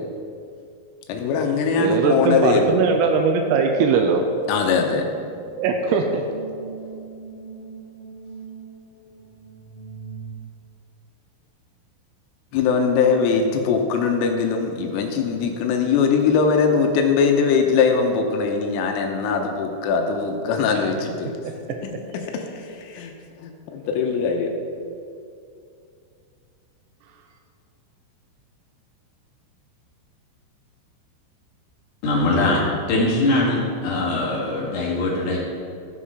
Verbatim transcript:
ഇവിടെ അങ്ങനെയാണ് നമുക്ക് തയ്ക്കില്ലല്ലോ. അതെ അതെ കിലോന്റെ വെയിറ്റ് പൊക്കണുണ്ടെങ്കിലും ഇവൻ ചിന്തിക്കണത് ഈ ഒരു കിലോ വരെ നൂറ്റൻപതിന്റെ വെയിറ്റിലായി ഇവൻ പൊക്കണേ. ഇനി ഞാൻ എന്നാ അത് പൊക്ക അത് പൊക്കാന്ന് ആലോചിച്ചിട്ട് അത്രയുള്ള കാര്യം. നമ്മളുടെ അറ്റൻഷനാണ് ഡൈവേർട്ടഡ്